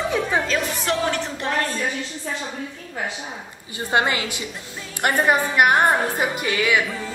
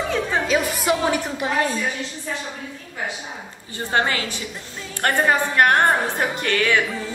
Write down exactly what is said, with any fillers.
bonita. Eu sou bonita, não tô nem aí. Se a gente não se acha bonita, quem vai achar? Justamente. Antes eu ficava assim, ah, não sei o quê.